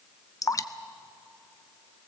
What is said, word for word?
(no speech)